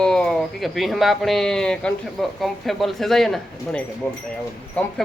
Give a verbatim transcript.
કે ભીમમાં આપણે કમ્ફર્ટેબલ થઈ જાય ને મને કે બોલતા આવડે કમ્ફર્ટેબલ